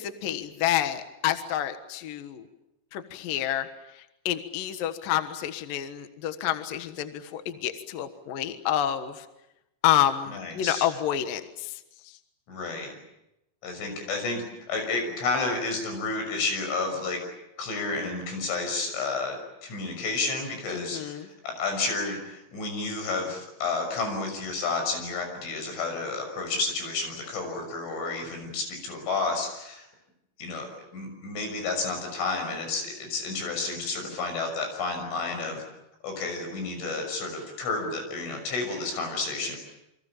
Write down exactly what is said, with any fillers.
anticipate that, I start to prepare and ease those conversation in those conversations in before it gets to a point of um, you know, Nice. avoidance. Right. I think I think I it kind of is the root issue of, like, clear and concise, uh, communication because Mhm. I I'm sure when you have, uh, come with your thoughts and your ideas of how to approach a situation with a coworker or even speak to a boss, you know, m maybe that's not the time, and it's it's interesting to sort of find out that fine line of, "Okay, we need to sort of curb the or, you know, table this conversation."